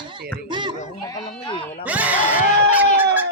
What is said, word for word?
Sharing. Kung makalang mo, wala mo.